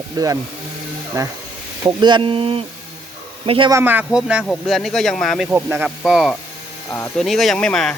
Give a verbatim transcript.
หกเดือนนะหกเดือนไม่ใช่ว่ามาครบนะหกเดือนนี่ก็ยังมาไม่ครบนะครับก็ตัวนี้ก็ยังไม่มา